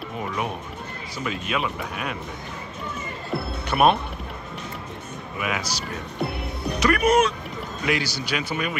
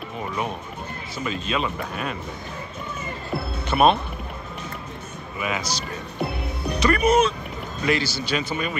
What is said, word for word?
Oh, Lord. Somebody yelling behind me. Come on. Last spin. Three more. Ladies and gentlemen, we